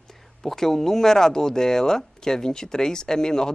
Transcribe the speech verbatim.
Porque o numerador dela, que é vinte e três, é menor